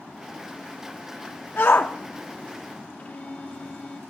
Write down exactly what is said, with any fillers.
(no speech)